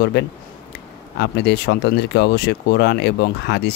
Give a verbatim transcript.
করবেন। আপনাদের সন্তানদেরকে অবশ্যই কোরআন এবং হাদিস